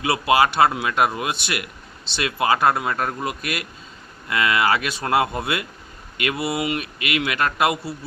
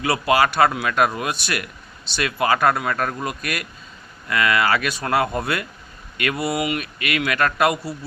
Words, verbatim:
যেগুলো part heart matter রয়েছে সেই পার্ট হার্ট ম্যাটারগুলোকে আগে শোনা হবে এবং এই ম্যাটারটাও খুব